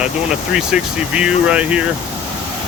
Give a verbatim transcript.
Uh, doing a three sixty view right here.